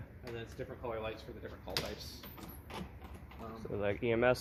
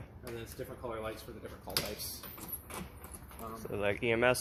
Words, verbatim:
And then it's different color lights for the different call types. Um, so like E M S